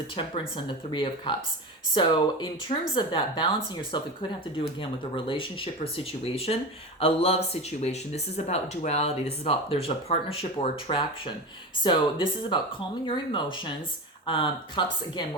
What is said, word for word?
the Temperance and the Three of Cups. So in terms of that balancing yourself, it could have to do again with a relationship or situation, a love situation. This is about duality. This is about, there's a partnership or attraction. So this is about calming your emotions. Um, cups, again,